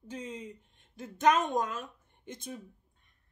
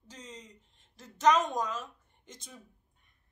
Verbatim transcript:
the the down one, it will